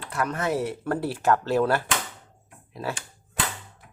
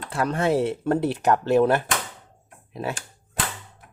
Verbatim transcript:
ทำให้มันดีดกลับเร็วนะเห็นไหม